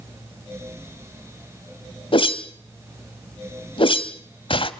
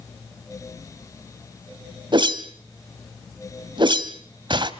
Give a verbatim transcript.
(no speech)